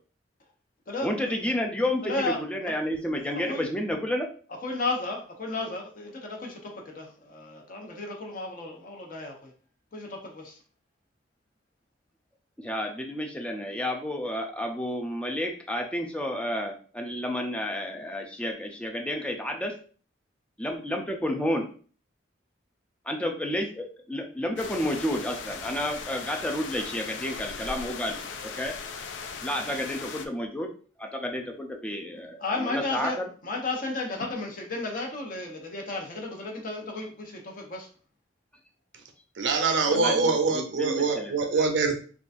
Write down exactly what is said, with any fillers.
وانت تجينا اليوم تجي تقول لنا يعني اسمه جنجيري بس منا كلنا اخوي نازا اخوي نازا انت كده كنت في توبك كده كلام كثير كله ما والله ما والله دايع اخوي كنت في توبك بس يا بالمثل يا ابو ابو ملك I think so لما الشيخ الشيخ دينك يتحدث لم لم تكن هون انت ليش لم تكن موجود اصلا انا قاعد ارد للشيخ دينك الكلام هو قال اوكي لا اعتقد انت كنت موجود اعتقد انت كنت في آه ما انت ما انت اصلا انت دخلت من شكلنا ذاته لقضيه ثانيه عشان كده قلت لك انت انت كنت في توفيق بس لا لا لا هو هو هو هو غير